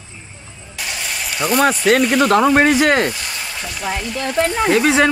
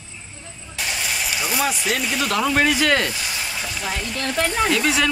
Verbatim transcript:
ঠাকুমা সেন্ট কিন্তু দারুণ বেরিয়েছে। Heavy Saint.